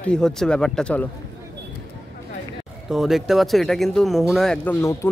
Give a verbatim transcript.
কি হচ্ছে ব্যাপারটা চলো। তো দেখতে পাচ্ছ এটা কিন্তু মোহনা একদম নতুন